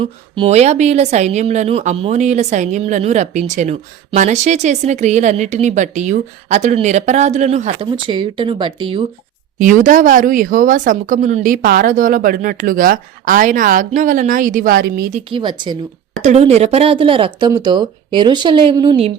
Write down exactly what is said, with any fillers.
మోయాబీయుల సైన్యములను అమ్మోనీయుల సైన్యములను రప్పించెను. మనష్షే చేసిన క్రియలన్నిటినీ బట్టియు అతడు నిరపరాధులను హతము చేయుటను బట్టియు యూదావారు యెహోవా సముఖము నుండి పారదోలబడినట్లుగా ఆయన ఆజ్ఞ వలన ఇది వారి మీదికి వచ్చెను. అతడు నిరపరాధుల రక్తముతో యెరూషలేమును నింపి